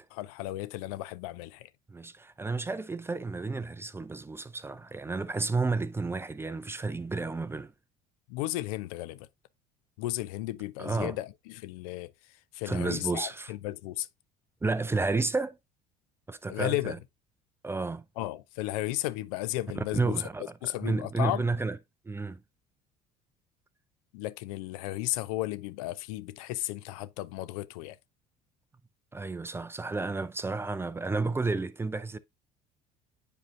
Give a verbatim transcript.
الحلويات اللي انا بحب اعملها يعني. ماشي. انا مش عارف ايه الفرق ما بين الهريسه والبسبوسه بصراحه، يعني انا بحسهم هما الاتنين واحد، يعني مفيش فرق كبير قوي ما بينهم. جوز الهند غالبا، جوز الهند بيبقى زياده اه. قوي في ال- في في الهريسه البسبوسه. عن في البسبوسه. لا، في الهريسه افتكرت. غالبا. اه. اه، في الهريسه بيبقى ازيد من البسبوسه، البسبوسه بيني بيبقى بيني طعم. وبينك انا. مم. لكن الهريسه هو اللي بيبقى فيه بتحس انت حتى بمضغته يعني. ايوه، صح صح. لا، انا بصراحه انا ب... انا باكل الاتنين، بحس